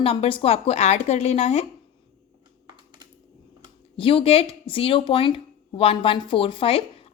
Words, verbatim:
Numbers को आपको add कर लेना है. You get zero point one one four five.